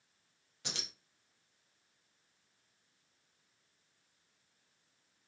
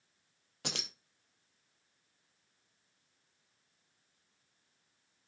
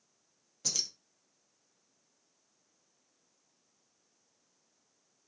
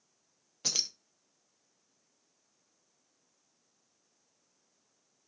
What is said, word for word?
(no speech)